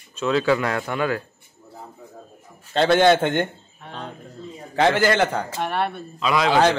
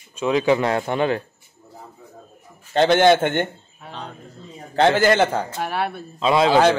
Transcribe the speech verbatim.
चोरी करने आया था ना रे? काय बजे आया था जी? काय बजे हेला था? अढ़ाई बजे। अढ़ाई बजे।